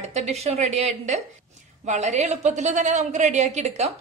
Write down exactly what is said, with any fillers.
അടുത്ത ഡിഷും റെഡി ആയിട്ടുണ്ട്. വളരെ എളുപ്പത്തിൽ തന്നെ നമുക്ക് റെഡിയാക്കി എടുക്കാം.